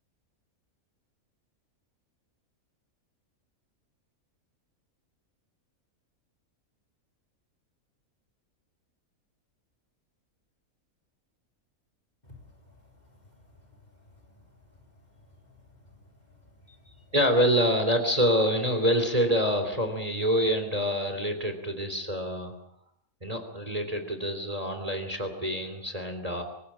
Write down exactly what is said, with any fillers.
Yeah, well, uh, that's uh, you know well said uh, from you and uh, related to this uh, you know related to this uh, online shoppings and uh,